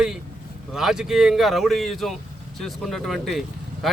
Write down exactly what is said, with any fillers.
రాజకీయంగా రౌడీయిజం చేసుకున్నటువంటి